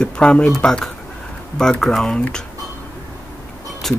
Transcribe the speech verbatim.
the primary back background to